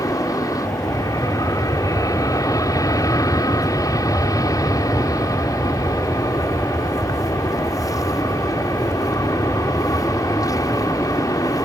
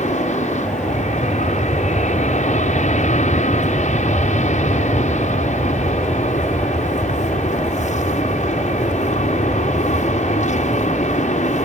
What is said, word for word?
(no speech)